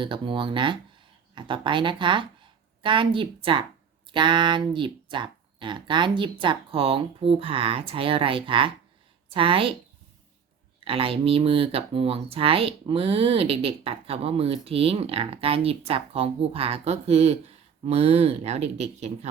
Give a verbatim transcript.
กับงวงนะต่อไปนะคะการหยิบจับการหยิบจับอ่าการหยิบจับของภูผาใช้อะไรคะใช้อะไรมีมือกับงวงใช้มือเด็กๆตัดคำว่ามือทิ้งอ่าการหยิบจับของภูผาก็คือมือแล้วเด็กๆเขียนคำ